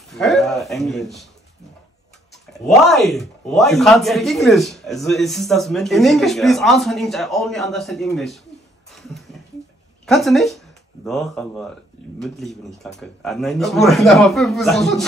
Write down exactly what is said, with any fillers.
Ja, Englisch. Why? Why? You can't speak English. Also ist es das mündliche? In English, please answer in English. I only understand English. Kannst du nicht? Doch, aber mündlich bin ich kacke. Ah, nein, nicht mündlich. Aber fünf ist doch schon